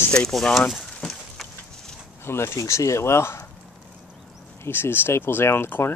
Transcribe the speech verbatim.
stapled on. I don't know if you can see it well. You see the staples there on the corner.